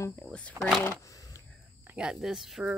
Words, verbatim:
It was free. I got this for